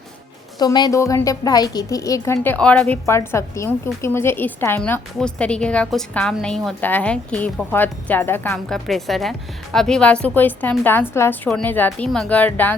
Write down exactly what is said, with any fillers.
तो मैं दो घंटे पढ़ाई की थी, एक घंटे और अभी पढ़ सकती हूँ, क्योंकि मुझे इस टाइम ना उस तरीके का कुछ काम नहीं होता है कि बहुत ज़्यादा काम का प्रेशर है। अभी वासु को इस टाइम डांस क्लास छोड़ने जाती, मगर डांस